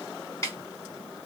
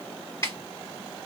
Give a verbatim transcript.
(no speech)